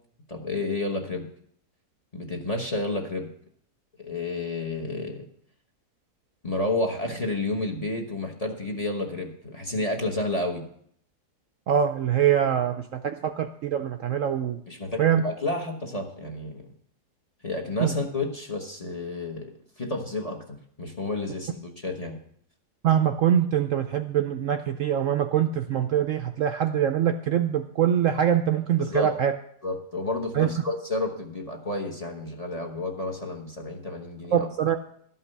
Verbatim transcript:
طب ايه ايه يلا كريب. بتتمشى يلا كريب. إيه. مروح اخر اليوم البيت ومحتار تجيب ايه يلا كريب. بحس ان هي اكله سهله قوي. اه، اللي هي مش محتاج تفكر كتير قبل ما تعملها مش محتاج وحرفيا. واكلها حتى سهل يعني. هي اكنها ساندوتش بس إيه، في تفاصيل اكتر مش ممل زي السندوتشات يعني. مهما كنت انت بتحب النكهة دي، او مهما كنت في المنطقة دي، هتلاقي حد بيعمل لك كريب بكل حاجة انت ممكن تتخيلها في بالظبط حياتك. بالظبط وبرضه في نفس الوقت سعره بت- بيبقى كويس يعني مش غالي قوي. وجبه مثلا ب سبعين تمانين جنيه. بالظبط.